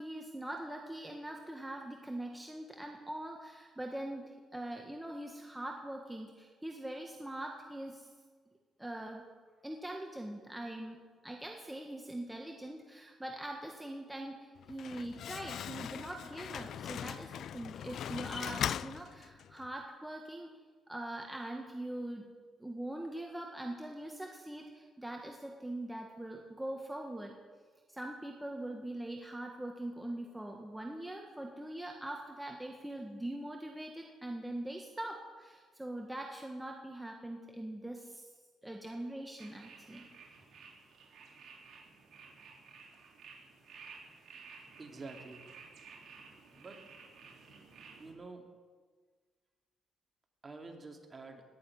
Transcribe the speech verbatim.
he is not lucky enough to have the connection and all, but then uh, you know he's hardworking, he's very smart, he's uh, intelligent. I I can say he's intelligent, but at the same time he tried. He did not give up. So that is the thing. If you are you know hardworking uh, and you won't give up until you succeed, that is the thing that will go forward. Some people will be like hardworking only for one year, for two years. After that, they feel demotivated and then they stop. So that should not be happened in this uh, generation, actually. Exactly. But you know, I will just add